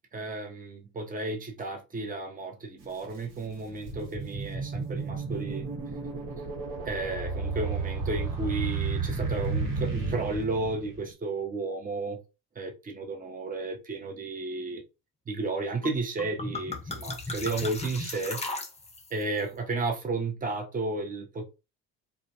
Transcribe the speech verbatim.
Ehm, potrei citarti la morte di Boromir come un momento che mi è sempre rimasto lì. Ehm, comunque è un momento in cui c'è stato un c il crollo di questo uomo, ehm, pieno d'onore, pieno di di gloria, anche di sé, di insomma, credeva molto in sé, e appena affrontato il po